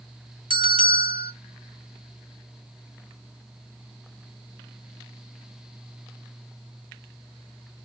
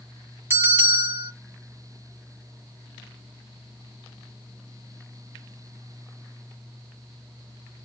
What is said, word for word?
(no speech)